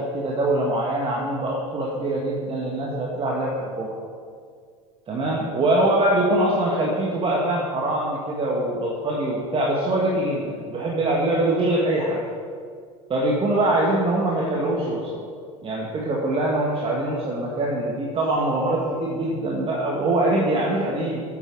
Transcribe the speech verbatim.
كده دولة معينة عاملين بقى بطولة كبيرة جدا للناس اللي بتلعب لعبة الكورة. تمام؟ وهو بقى بيكون اصلا خلفيته بقى فاهم حرامي كده وبلطجي وبتاع، بس هو ذكي جدا بيحب يلعب لعبة ويغلب اي حاجة. فبيكونوا بقى عايزين ان هم ما يخلوهوش يوصل. يعني الفكرة كلها ان هم مش عايزين يوصل المكان اللي فيه طبعا مغامرات كتير جدا بقى، وهو قديم يعني مش قديم.